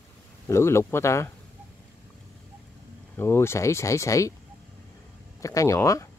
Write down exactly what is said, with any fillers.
Lưỡi lục quá ta. Ôi sảy sảy sảy. Chắc cá nhỏ.